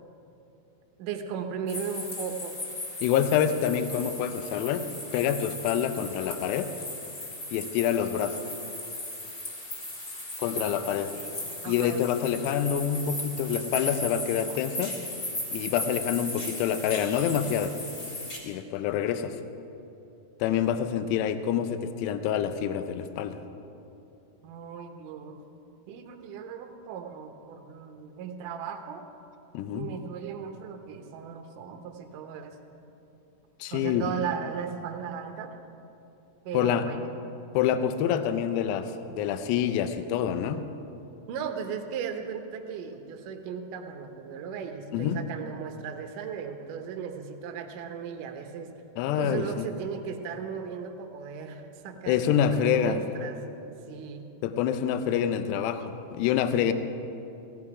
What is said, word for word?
descomprimirme un poco. Igual sabes también cómo puedes hacerlo. Pega tu espalda contra la pared y estira los brazos contra la pared. Y de ahí te vas alejando un poquito, la espalda se va a quedar tensa y vas alejando un poquito la cadera, no demasiado. Y después lo regresas. También vas a sentir ahí cómo se te estiran todas las fibras de la espalda. Muy bien. Sí, porque yo luego por, por el trabajo uh-huh. me duele mucho lo que son los hombros y todo eso. Sí. O sea, toda la, la espalda alta. Por la, bueno. por la postura también de las, de las sillas y todo, ¿no? No, pues es que haz de cuenta que yo soy química farmacobióloga y estoy uh-huh. sacando muestras de sangre, entonces necesito agacharme y a veces ah, pues uno se tiene que estar moviendo para poder sacar. Es una frega. Muestras. Sí. Te pones una frega en el trabajo y una frega